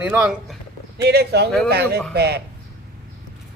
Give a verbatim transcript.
นี่น้องนี่เลขสองอยู่กลางเลขแปด